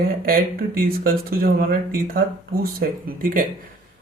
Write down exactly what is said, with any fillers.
At T equals to जो हमारा T था टू सेकेंड, ठीक है।